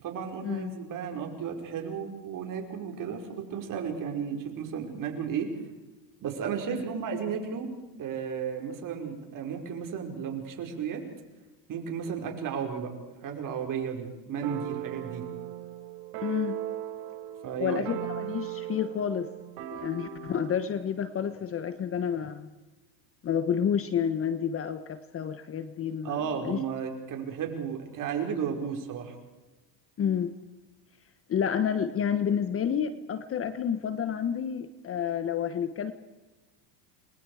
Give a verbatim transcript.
طبعا قلنا مم. ننزل بقى نقضي وقت حلو وناكل وكده، فكنت بسألك يعني نشوف مثلا ناكل ايه. بس انا شايف ان هم عايزين ياكلوا آه مثلا آه ممكن مثلا لو مفيش مشويات، ممكن مثلا اكل عربي بقى، الحاجات العربيه دي، مندي، الحاجات دي. مم. هو فيعني الاكل ده انا ماليش فيه خالص، يعني ما اقدرش افيدك خالص عشان الاكل ده انا ما ما باكلهوش، يعني مندي بقى وكبسه والحاجات دي ما اه ماليش فيه. هم كانوا بيحبوا، كانوا عايزين يجربوه الصراحه. مم. لا انا ال- يعني بالنسبه لي اكتر اكل مفضل عندي، آه لو هنتكلم